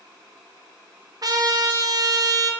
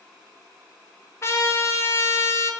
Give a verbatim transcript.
(no speech)